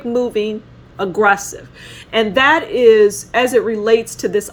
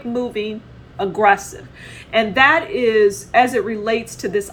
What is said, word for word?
moving, aggressive. And that is as it relates to this